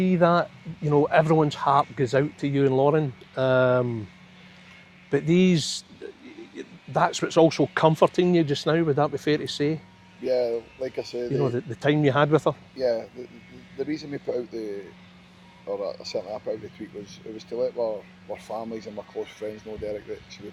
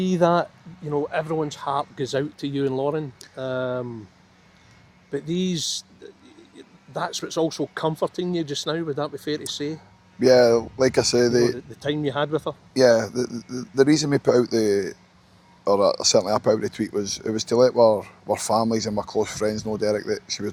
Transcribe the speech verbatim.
that, you know, everyone's heart goes out to you and Lauren, um, but these, that's what's also comforting you just now, would that be fair to say? Yeah, like I say, the, you know, the, the time you had with her. Yeah, the, the, the reason we put out the, or uh, certainly I put out the tweet was, it was to let our, our families and my close friends know, Derek, that she was